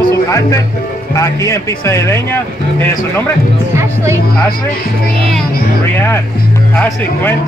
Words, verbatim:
Su arte aquí en Pizza de Leña. ¿Es su nombre? Ashley. Ashley. Brianne. Brianne. Ashley, cuenta.